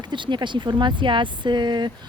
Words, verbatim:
faktycznie jakaś informacja z